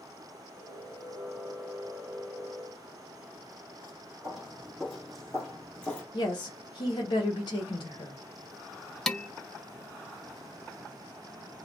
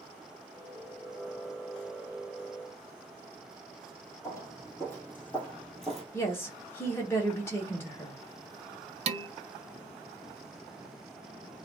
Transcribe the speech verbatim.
Yes, he had better be taken to her.